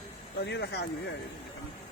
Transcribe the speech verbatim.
ตอนนี้ราคาอยู่ที่ไหน